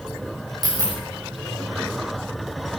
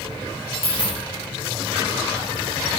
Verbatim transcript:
(no speech)